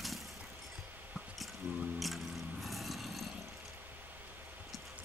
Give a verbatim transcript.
(no speech)